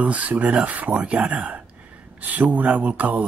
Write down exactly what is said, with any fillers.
Suited up, Morgana. Soon I will call